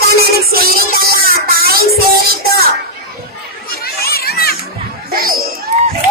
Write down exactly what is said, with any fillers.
Tanah sharing kala time share itu.